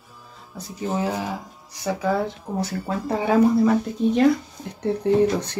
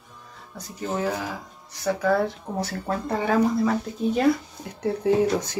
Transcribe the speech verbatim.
Así que voy a sacar como cincuenta gramos de mantequilla. Este es de doscientos